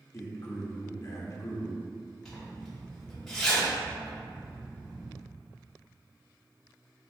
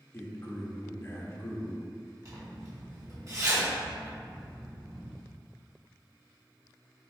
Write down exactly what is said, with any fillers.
It grew and grew.